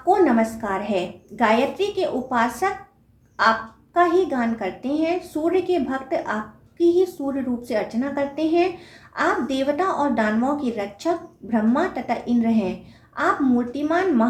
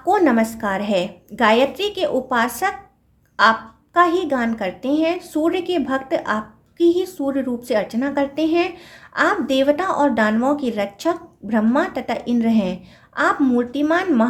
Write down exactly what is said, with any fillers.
को नमस्कार है। गायत्री के उपासक आपका ही गान करते हैं। सूर्य के भक्त आपकी ही सूर्य रूप से अर्चना करते हैं। आप देवता और दानवों की रक्षक ब्रह्मा तथा इंद्र हैं। आप मूर्तिमान